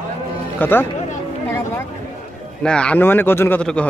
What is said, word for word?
কত না আনুমানিক ওজন কতটুকু হবে?